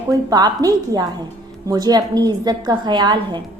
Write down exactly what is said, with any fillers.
कोई पाप नहीं किया है, मुझे अपनी इज्जत का ख्याल है।